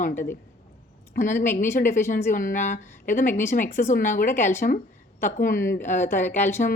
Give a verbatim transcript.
ఉంటుంది. కొంతమందికి magnesium deficiency ఉన్నా లేదా మెగ్నీషియం ఎక్సెస్ ఉన్నా కూడా కాల్షియం తక్కువ కాల్షియం